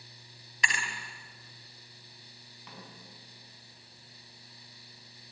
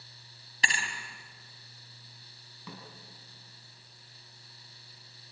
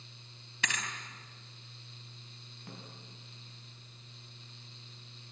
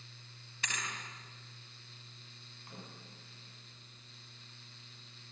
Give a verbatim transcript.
(no speech)